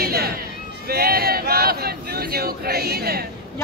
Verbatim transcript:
Schwere Waffen für die Ukraine!